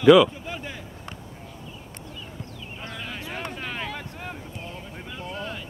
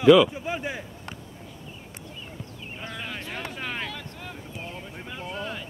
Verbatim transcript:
Go.